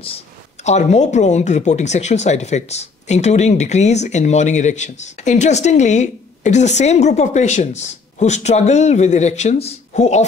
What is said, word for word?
are more prone to reporting sexual side effects, including decrease in morning erections. Interestingly, it is the same group of patients who struggle with erections who often